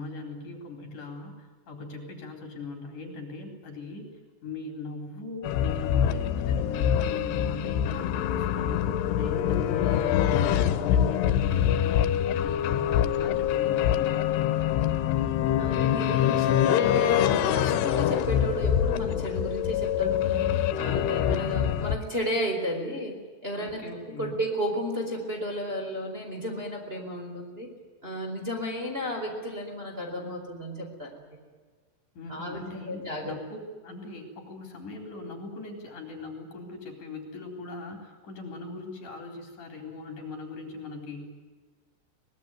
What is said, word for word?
సమాజానికి ఒక ఇట్లా ఒక చెప్పే ఛాన్స్ వచ్చిందనమాట. ఏంటంటే అది మీ నవ్వు చెప్పేటోడు ఎప్పుడు మన చెడు గురించి చెప్తాడు. మనకు చెడే అవుతుంది. ఎవరైనా కొట్టి కోపంతో చెప్పేటోళ్ళలోనే నిజమైన ప్రేమ ఉంటుంది, నిజమైన వ్యక్తులని మనకు అర్థమవుతుందని చెప్తాను. ఆ అంటే విషయంలో జాగ్రత్త. నవ్వు అంటే ఒక్కొక్క సమయంలో నవ్వుకునే చ- అంటే నవ్వుకుంటూ చెప్పే వ్యక్తులు కూడా కొంచెం మన గురించి ఆలోచిస్తారేమో, అంటే మన గురించి మనకి